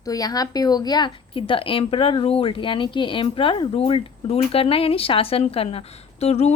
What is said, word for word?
तो यहाँ पे हो गया कि द एम्परर रूल्ड, यानी कि एम्परर रूल्ड, रूल करना यानी शासन करना। तो रूल